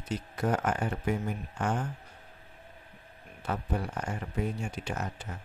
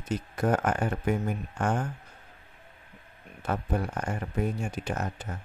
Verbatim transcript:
tiga A R P min A, tabel A R P-nya tidak ada.